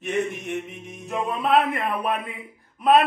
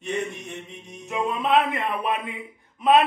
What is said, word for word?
Yé ni èmi ni. Jọ̀wọ́ má ní àwa ni. Má